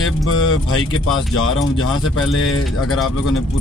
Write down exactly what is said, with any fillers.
भाई के पास जा रहा हूँ, जहाँ से पहले अगर आप लोगों ने